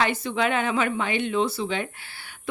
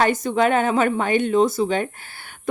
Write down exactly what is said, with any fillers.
High sugar আর আমার মায়ের লো sugar. তো